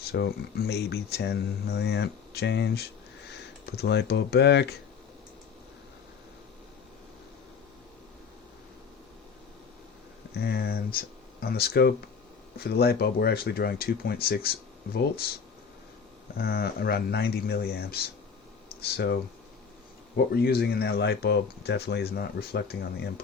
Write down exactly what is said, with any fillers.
So maybe ten milliamp change. Put the light bulb back. And on the scope for the light bulb, we're actually drawing two point six volts, uh, around ninety milliamps. So what we're using in that light bulb definitely is not reflecting on the input.